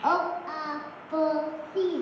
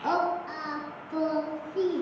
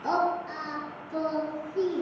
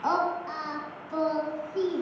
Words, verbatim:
O A P O V